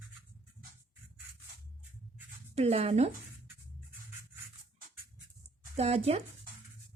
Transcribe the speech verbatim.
plano, talla